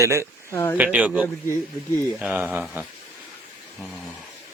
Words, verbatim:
കെട്ടി വെക്കും.